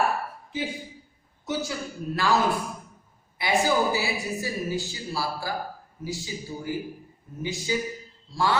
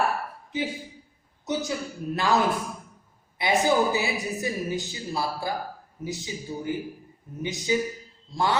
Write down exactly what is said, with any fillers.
कि कुछ नाउन्स ऐसे होते हैं जिनसे निश्चित मात्रा, निश्चित दूरी, निश्चित मान